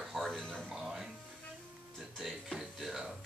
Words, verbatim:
heart in their mind, that they could uh,